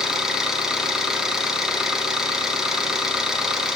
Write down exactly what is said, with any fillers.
(no speech)